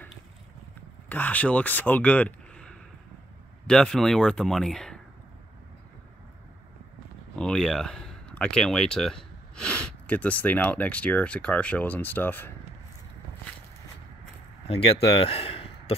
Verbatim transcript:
Gosh, it looks so good. Definitely worth the money. Oh yeah, I can't wait to get this thing out next year to car shows and stuff. And get the the